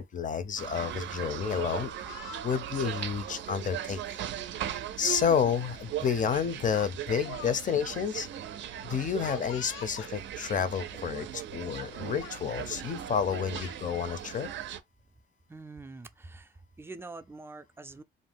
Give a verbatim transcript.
legs of the journey alone would be a huge undertaking. So, beyond the big destinations, do you have any specific travel quirks or rituals you follow when you go on a trip? Hmm. You know what, Mark? As